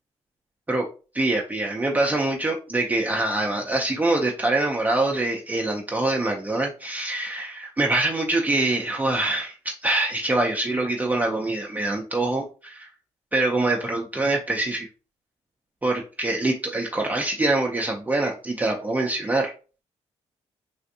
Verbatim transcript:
Pero pilla, pilla, a mí me pasa mucho de que, ajá, además, así como de estar enamorado del antojo de McDonald's, me pasa mucho que, joda, es que va, yo soy loquito con la comida, me da antojo, pero como de producto en específico. Porque, listo, el Corral sí tiene hamburguesas buenas y te la puedo mencionar.